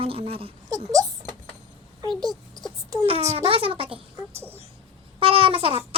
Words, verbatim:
ni Amara. Like this? Or big? It's too much. Ah, bawasan mo pati. Okay. Para masarap.